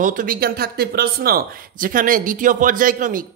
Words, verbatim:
ভৌত বিজ্ঞান থাকতে প্রশ্ন যেখানে দ্বিতীয় পর্যায়ক্রমিক